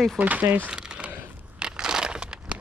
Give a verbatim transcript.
safely, Stace.